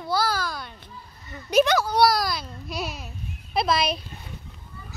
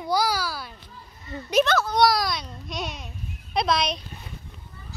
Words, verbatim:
One. They found one. Bye bye.